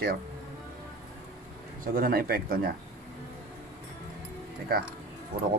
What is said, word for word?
So, ganun ang epekto niya. Teka, puro ko